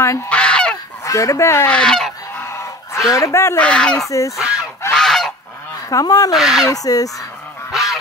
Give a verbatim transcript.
on. Let's go to bed. Let's go to bed, little gooses. Come on, little gooses.